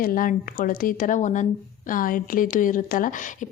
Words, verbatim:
ಎಲ್ಲ ಅಂಟ್ಕೊಳ್ಳುತ್ತೆ. ಈ ಥರ ಒಂದೊಂದು ಇಡ್ಲಿದು ಇರುತ್ತಲ್ಲ, ಈ